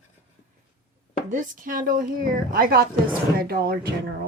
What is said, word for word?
This candle here, I got this from the Dollar General.